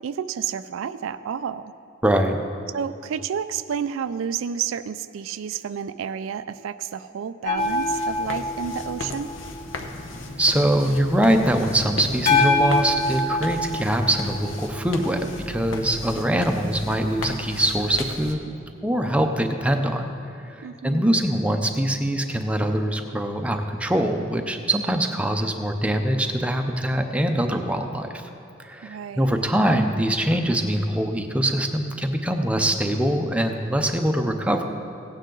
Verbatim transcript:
even to survive at all. Right. So, could you explain how losing certain species from an area affects the whole balance of life in the ocean? So you're right that when some species are lost, it creates gaps in the local food web because other animals might lose a key source of food or help they depend on. And Hmm. losing one species can let others grow out of control, which sometimes causes more damage to the habitat and other wildlife. And Right. over time, these changes mean the whole ecosystem can become less stable and less able to recover.